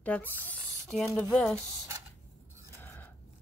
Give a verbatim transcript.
that's the end of this.